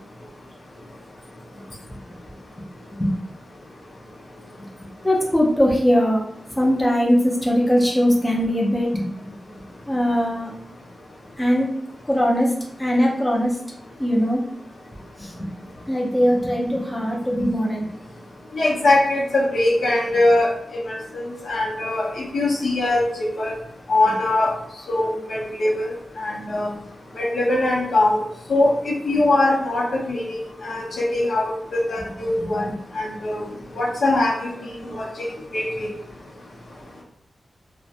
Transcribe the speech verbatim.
That's good to hear. Sometimes historical shows can be a bit uh, anachronist, anachronist, you know, like they are trying too hard to be modern. Yeah, exactly. It's a break and uh, immersions, and uh, if you see a zipper on a so mid level and uh, mid level and down. So if you are not uh, cleaning and checking out the, the new one, and uh, what's a have you been watching lately?